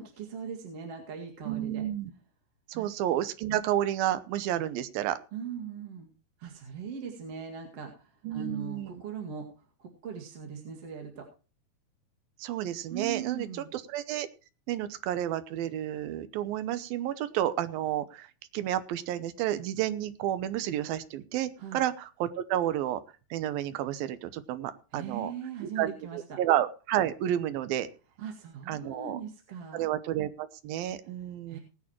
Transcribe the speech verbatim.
効きそうですね、なんかいい香うりで。ん。そうそう、お好きな香りがもしあるんでしたら。うんうん。あ、それいいですね。なんか、うあの、ん。心もほっこりしそうですね、それやると。そうですうね。なのでちょっとん。それで、目の疲れは取れると思いますし、もうちょっとあの、効き目アップしたいんでしたら、事前にこう目薬をさしておいてはい。から、ホットタオルを目の上にかぶせると、ちょっと、ま、あの、へえ、いい初めて聞き感じにました。目がはい、潤むので、あ、そうあの、なんです疲れか。は取れますね。うーん。え。